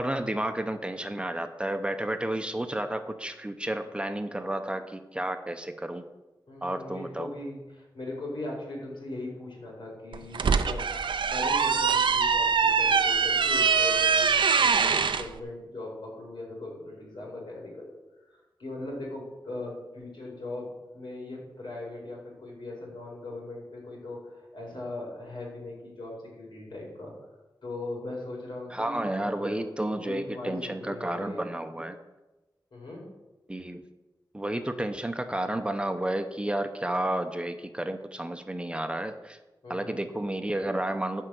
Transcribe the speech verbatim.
और ना दिमाग एकदम टेंशन में आ जाता है। बैठे बैठे वही सोच रहा था, कुछ फ्यूचर प्लानिंग कर रहा था कि क्या कैसे करूं। और हम्म, तुम मेरे को बताओ। भी मेरे को भी एक्चुअली तुमसे यही पूछना था कि मतलब मैं भी सोच रहा था कि जॉब को कर वो करके एक कोई गवर्नमेंट जॉब पकड़ूं या फिर गवर्नमेंट एग्जाम का तैयारी करूं। कि मतलब देखो, फ्यूचर जॉब में ये प्राइवेट या फिर कोई भी ऐसा नॉन गवर्नमेंट में कोई तो ऐसा है भी नहीं कि जॉब सिक्योरिटी टाइप का। तो मैं सोच रहा हूँ कि हाँ यार, वही तो जो है कि एक टेंशन का सिक्योर कारण करके। बना हुआ है हम्म। कि वही तो टेंशन का कारण बना हुआ है कि यार क्या जो है कि करें, कुछ समझ में नहीं आ रहा है। हालांकि हम्म। देखो, मेरी अगर राय मान लो